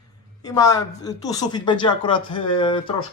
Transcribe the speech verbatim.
I ma, tu sufit będzie akurat e, troszkę